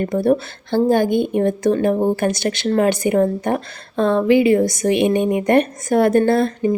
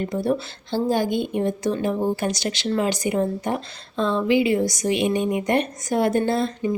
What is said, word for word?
ಹೇಳ್ಬೋದು. ಹಾಗಾಗಿ ಇವತ್ತು ನಾವು ಕನ್ಸ್ಟ್ರಕ್ಷನ್ ಮಾಡಿಸಿರೋಂಥ ವಿಡಿಯೋಸು ಏನೇನಿದೆ ಸೊ ಅದನ್ನು ನಿಮ್ಗೆ